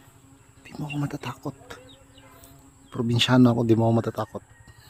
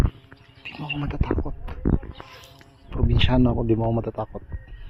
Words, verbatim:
Di mo ako matatakot. Probinsyano ako, di mo ako matatakot.